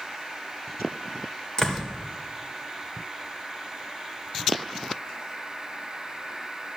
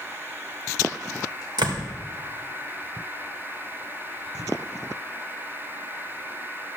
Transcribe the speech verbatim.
(no speech)